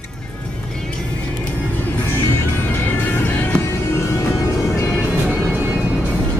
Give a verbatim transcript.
(no speech)